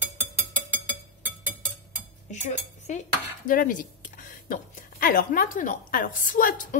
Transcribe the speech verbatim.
je fais de la musique. Non. Alors maintenant, alors soit on